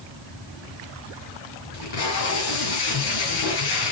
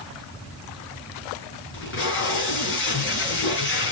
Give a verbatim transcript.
(no speech)